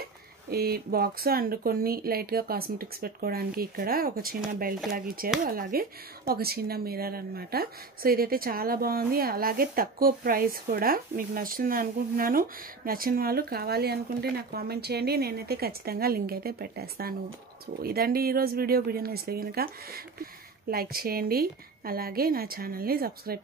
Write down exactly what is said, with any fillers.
ఈ box and కొన్ని లైట్గా కాస్మెటిక్స్ పెట్టుకోవడానికి ఇక్కడ ఒక చిన్న బెల్ట్ లాగా ఇచ్చారు, అలాగే ఒక చిన్న మిర్రర్ అనమాట. సో ఇదైతే చాలా బాగుంది, అలాగే తక్కువ ప్రైస్ కూడా. మీకు నచ్చుతుంది అనుకుంటున్నాను. నచ్చిన వాళ్ళు కావాలి అనుకుంటే నాకు కామెంట్ చేయండి, నేనైతే ఖచ్చితంగా లింక్ అయితే పెట్టేస్తాను. సో ఇదండి ఈరోజు వీడియో. వీడియో నచ్చితే కనుక లైక్ చేయండి, అలాగే నా ఛానల్ని సబ్స్క్రైబ్